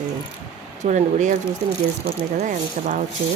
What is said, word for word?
చూడండి వీడియోలు చూస్తే మీకు తెలిసిపోతున్నాయి కదా ఎంత బాగా వచ్చాయో.